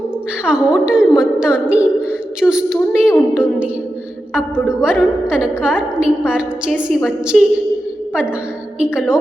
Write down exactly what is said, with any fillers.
ఆ హోటల్ మొత్తాన్ని చూస్తూనే ఉంటుంది. అప్పుడు వరుణ్ తన కార్ని పార్క్ చేసి వచ్చి, పద ఇక లో